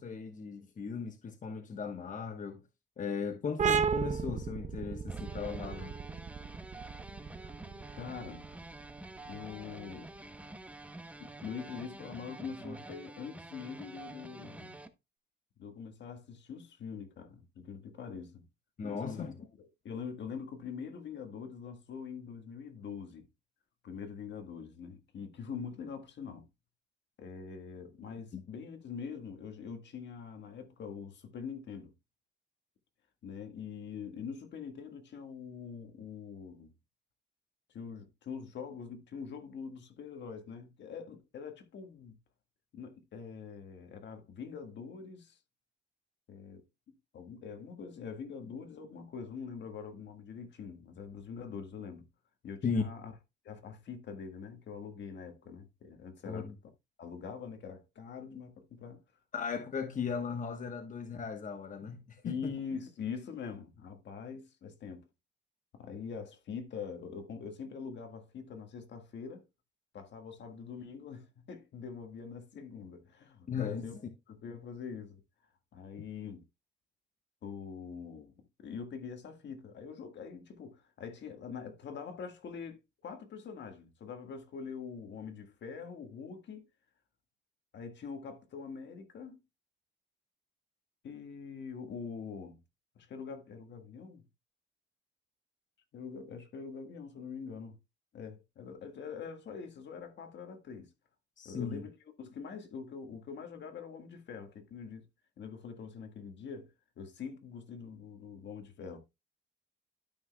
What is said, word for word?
aí de filmes, principalmente da Marvel. É, quando foi que começou o seu interesse assim pela Marvel? Cara, o meu interesse pela Marvel começou até antes mesmo de eu começar a assistir os filmes, cara, por incrível que pareça. Pra você ter Nossa, uma ideia, eu lembro, eu lembro que o primeiro Vingadores lançou em dois mil e doze. O primeiro Vingadores, né? Que, que foi muito legal, por sinal. É, mas bem antes mesmo, eu, eu tinha na época o Super Nintendo, né? E, e no Super Nintendo tinha o, o- tinha, os- tinha os jogos, tinha um jogo do, dos super-heróis, né? Que Era, era tipo, n- é, era Vingadores, algum- é alguma coisa assim, é Vingadores alguma coisa, eu não lembro agora o nome direitinho, mas era dos Vingadores, eu lembro. E eu tinha sim. a, a, a fita dele, né? Que eu aluguei na época, né? Que antes era, Hum. alugava, né? Que era caro demais para comprar. Na época que a Lan House era dois reais a hora, né? Isso, isso mesmo. Rapaz, faz tempo. Aí as fitas, eu, eu, com- eu sempre alugava a fita na sexta-feira, passava o sábado e domingo, e devolvia na segunda. Eu É, sempre, sim. eu ia fazer isso. Aí o, e eu peguei essa fita. Aí eu joguei, aí, tipo, aí tinha, na- só dava para escolher quatro personagens. Só dava para escolher o Homem de Ferro, o Hulk, aí tinha o Capitão América e o, o- acho que era o, Ga- era o Gavião. Era o Ga- Acho que era o Gavião, se eu não me engano. É, era, era, era só isso, ou era quatro, ou era três. Eu, eu lembro Sim. que os que mais, o que eu, o que eu mais jogava era o Homem de Ferro, que, que eu disse, ainda que eu falei pra você naquele dia, eu sempre gostei do, do, do Homem de Ferro.